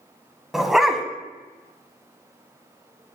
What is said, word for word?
(no speech)